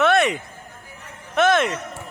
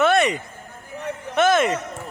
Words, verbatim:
เฮ้ยเฮ้ย